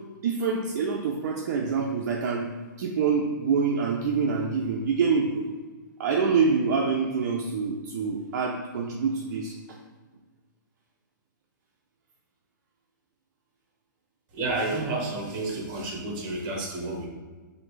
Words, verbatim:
different, a lot of practical examples I can keep on going and giving and giving. You get me? I don't know if you have anything else to, to add, contribute to this. Yeah, I do have some things to contribute in regards to what we